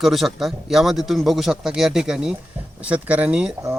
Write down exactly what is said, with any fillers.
करू शकता. यामध्ये तुम्ही बघू शकता की या ठिकाणी शेतकऱ्यांनी